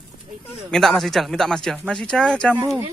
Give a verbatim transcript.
Minta Mas Rijal, minta Mas Rijal. Mas Rijal jambu.